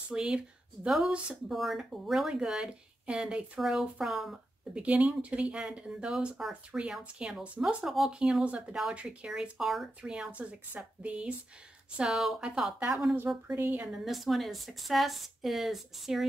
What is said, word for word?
sleeve. Those burn really good and they throw from the beginning to the end, and those are three ounce candles. Most of all candles that the Dollar Tree carries are three ounces except these. So I thought that one was real pretty, and then this one is Success is Serious.